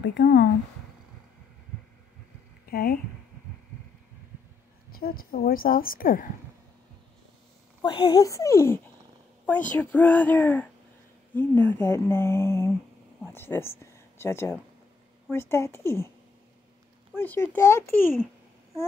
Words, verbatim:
Be gone. Okay. Jojo, where's Oscar? Where is he? Where's your brother? You know that name. Watch this. Jojo, where's Daddy? Where's your daddy?